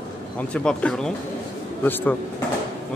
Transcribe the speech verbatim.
Он тебе бабки вернул? За что?